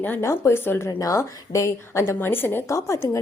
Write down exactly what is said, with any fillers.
நான் போய் சொல்றேன்னா, டேய் அந்த மனுஷனை காப்பாத்துங்க